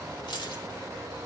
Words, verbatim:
(no speech)